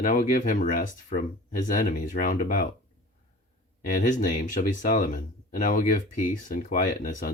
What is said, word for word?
and I will give him rest from his enemies round about. And his name shall be Solomon, and I will give peace and quietness unto